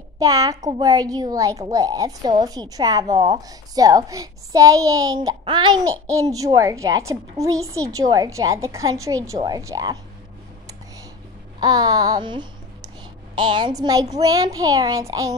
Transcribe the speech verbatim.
back where you like live, so if you travel, so saying I'm in Georgia, Tbilisi, Georgia, the country Georgia, um, and my grandparents and